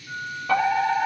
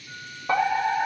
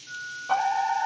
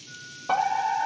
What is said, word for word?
(no speech)